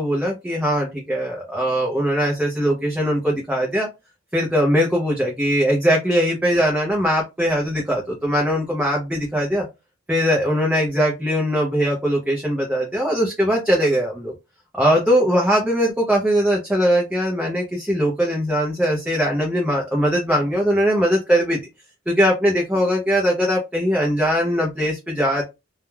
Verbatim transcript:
बोला कि हाँ, ठीक है। अ, उन्होंने ऐसे-ऐसे लोकेशन उनको दिखा दिया। फिर क मेरे को पूछा कि एग्ज़ैक्टली यहीं पे जाना है ना, मैप पे है तो दिखा दो। तो मैंने उनको मैप भी दिखा दिया। फिर उन्होंने एग्ज़ैक्टली उन भैया को लोकेशन बता दिया और उसके बाद चले गए हम लोग। अ, तो वहाँ पे मेरे को काफ़ी ज़्यादा अच्छा लगा कि यार मैंने किसी लोकल इंसान से ऐसे रैंडमली मा मदद माँगी और उन्होंने मदद कर भी दी। क्योंकि आपने देखा होगा कि यार अगर आप कहीं अनजान प्लेस पे जा